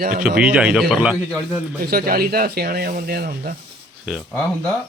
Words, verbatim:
ਇੱਕ ਸੌ ਵੀਹ ਚਾਹੀਦਾ ਉੱਪਰਲਾ ਇੱਕ ਸੌ ਚਾਲੀ ਤਾਂ ਸਿਆਣਿਆਂ ਬੰਦਿਆਂ ਦਾ ਹੁੰਦਾ ਆ ਹੁੰਦਾ